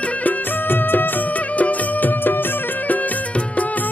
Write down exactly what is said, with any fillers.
(no speech)